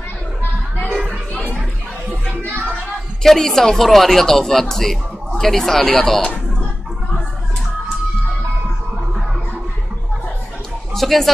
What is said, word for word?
キャリーさんフォローありがとう、ふわっち。キャリーさんありがとう。初見さん